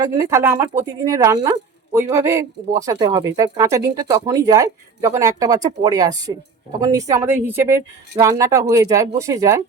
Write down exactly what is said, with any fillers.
দিনে তাহলে আমার প্রতিদিনের রান্না ওইভাবে বসাতে হবে। তার কাঁচা ডিমটা তখনই যায় যখন একটা বাচ্চা পরে আসছে, তখন নিশ্চয়ই আমাদের হিসেবে রান্নাটা হয়ে যায়, বসে যায়।